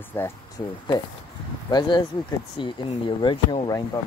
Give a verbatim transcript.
is there too. But, but as we could see in the original Rainbow